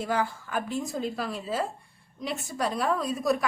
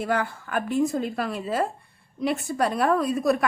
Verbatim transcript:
ஓகேவா அப்படின்னு சொல்லியிருக்காங்க. இது நெக்ஸ்ட் பாருங்க, இதுக்கு ஒரு